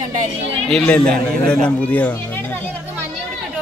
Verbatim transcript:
ഇല്ല ഇല്ല ഇവരെല്ലാം പുതിയ